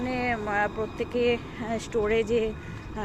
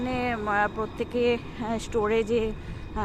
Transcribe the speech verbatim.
মানে প্রত্যেকে স্টোরে যে